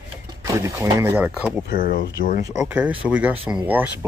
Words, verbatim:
Pretty clean. They got a couple pair of those Jordans. Okay, so we got some wash